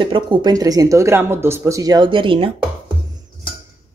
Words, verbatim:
se preocupen, trescientos gramos, dos pocillados de harina.